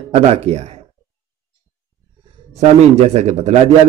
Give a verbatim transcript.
अदा किया है। सामीन, जैसा कि बतला दिया